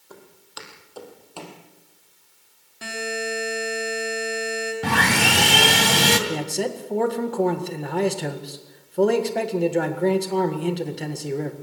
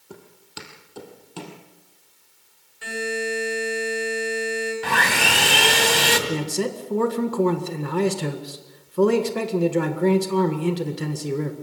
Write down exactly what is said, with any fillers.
He had set forth from Corinth in the highest hopes, fully expecting to drive Grant's army into the Tennessee River.